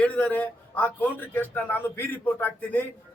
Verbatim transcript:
ಹೇಳಿದ್ದಾರೆ. ಆ ಕೌಂಟರ್ ಕೇಸ್ನ ನಾನು ಬಿ ರಿಪೋರ್ಟ್ ಹಾಕ್ತೀನಿ.